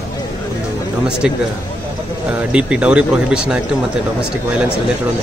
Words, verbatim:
domestic D P dowry prohibition act ಮತ್ತು domestic violence related ಒಂದು